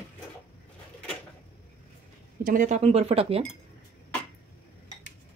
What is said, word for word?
याच्यामध्ये आता आपण बर्फ टाकूया.